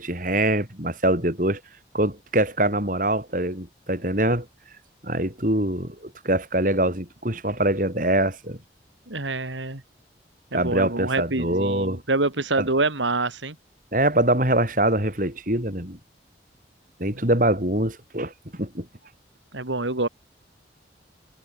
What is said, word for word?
Rap, Marcelo D dois. Quando tu quer ficar na moral, tá, tá entendendo? Aí tu, tu quer ficar legalzinho, tu curte uma paradinha dessa. É, é bom, é Gabriel bom, um rapzinho. Pensador. Gabriel Pra- Pensador é massa, hein? É, pra dar uma relaxada, uma refletida, né? Nem tudo é bagunça, pô. É bom, eu gosto.